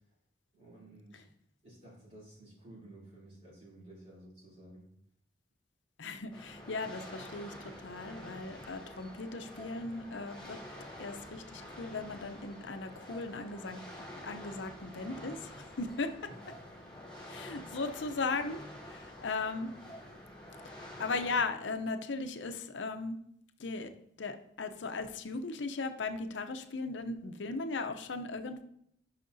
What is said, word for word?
Und ich dachte, das ist nicht cool genug für mich als Jugendlicher sozusagen. Ja, das verstehe ich total, weil äh, Trompete spielen äh, wird erst richtig cool, wenn man dann in einer coolen, angesag angesagten Band ist, sozusagen. Ähm, aber ja, äh, natürlich ist ähm, die, der, also als Jugendlicher beim Gitarrespielen, dann will man ja auch schon irgend